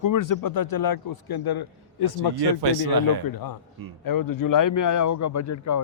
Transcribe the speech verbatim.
Covid से पता चला कि उसके अंदर इस मकसद के लिए एलोकेट, हाँ है वो तो जुलाई में आया होगा बजट का।